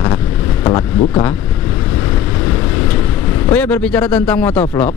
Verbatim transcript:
telat buka. Oh ya, berbicara tentang motovlog,